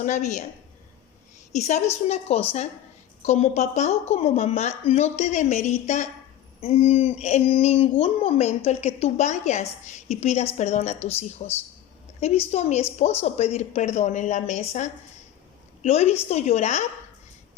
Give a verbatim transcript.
había. Y sabes una cosa, como papá o como mamá no te demerita en ningún momento el que tú vayas y pidas perdón a tus hijos. He visto a mi esposo pedir perdón en la mesa, lo he visto llorar,